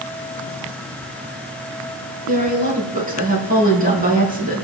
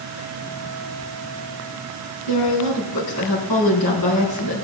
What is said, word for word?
There are a lot of books that have fallen down by accident.